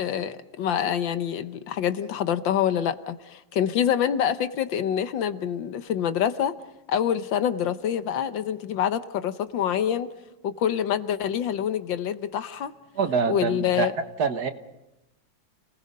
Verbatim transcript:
ما يعني الحاجات دي انت حضرتها ولا لأ؟ كان في زمان بقى فكرة ان احنا بن في المدرسة اول سنة دراسية بقى لازم تجيب عدد كراسات معين، وكل مادة ليها لون الجلاد بتاعها. اه ده ده وال ده حتى الآن